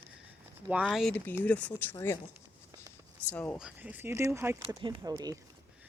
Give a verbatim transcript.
wide, beautiful trail. So if you do hike the Pinhoti,